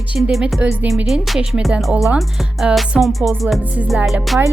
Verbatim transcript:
için Demet Özdemir'in Çeşme'den olan son pozlarını sizlerle paylaşacağım.